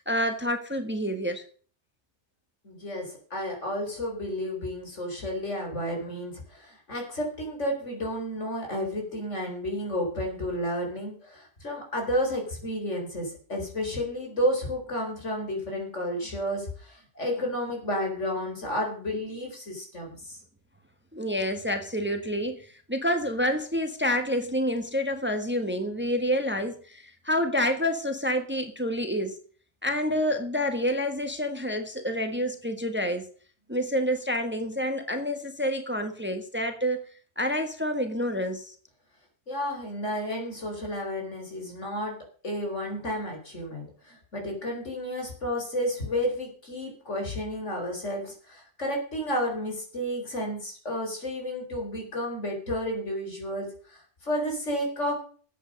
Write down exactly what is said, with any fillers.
Uh, thoughtful behavior. Yes, I also believe being socially aware means accepting that we don't know everything and being open to learning from others' experiences, especially those who come from different cultures, economic backgrounds, or belief systems. Yes, absolutely. Because once we start listening instead of assuming, we realize how diverse society truly is. And uh, the realization helps reduce prejudice, misunderstandings, and unnecessary conflicts that uh, arise from ignorance. Yeah, in the end, social awareness is not a one time achievement, but a continuous process where we keep questioning ourselves, correcting our mistakes, and uh, striving to become better individuals for the sake of